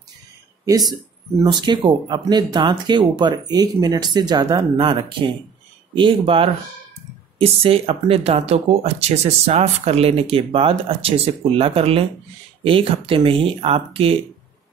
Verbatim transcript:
इस नुस्खे को अपने दांत के ऊपर एक मिनट से ज़्यादा ना रखें। एक बार इससे अपने दांतों को अच्छे से साफ कर लेने के बाद अच्छे से कुल्ला कर लें। एक हफ्ते में ही आपके